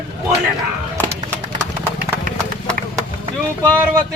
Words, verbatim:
Shiv Parvati